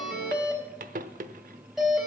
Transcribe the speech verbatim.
(no speech)